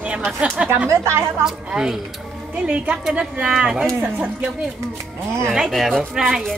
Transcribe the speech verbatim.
em à. Cầm cái tay hả con? Ừ. Cái ly cắt cái đất ra, cái sật sật vô cái đáy cái cục ra vậy.